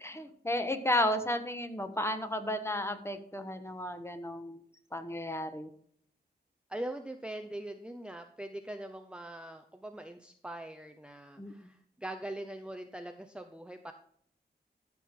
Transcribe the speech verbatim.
Eh, ikaw sa tingin mo paano ka ba naaapektuhan ng mga gano'ng pangyayari? Alam mo depende yun, yun nga puwede ka namang ma kung ba ma-inspire na Mm. gagalingan mo rin talaga sa buhay pa